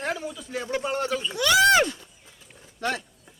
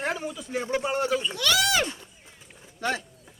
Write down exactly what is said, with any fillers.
હું તો સ્લેબડો પાડવા જઉં છું.